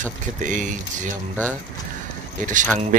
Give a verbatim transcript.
সাত খেতে এই যে আমরা এটা সাংবে